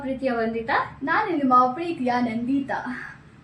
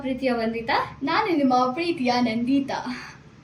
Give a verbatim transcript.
ಪ್ರೀತಿಯ ವಂದಿತಾ. ನಾನು ನಿಮ್ಮ ಪ್ರೀತಿಯ ನಂದಿತಾ.